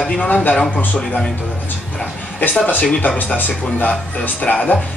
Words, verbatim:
di non andare a un consolidamento della centrale. È stata seguita questa seconda eh, strada